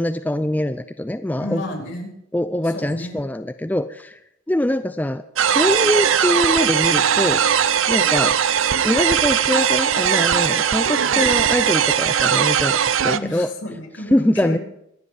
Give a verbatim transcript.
同じ顔に見えるんだけどね。まあ、まあね。お、お、おばちゃん志向なんだけど、でもなんかさ、俳優っていうので見ると、なんか、同じ顔してなくない？あ、まあ、なんだろう、韓国系のアイドルとかはさ、見てないけど、ダメ。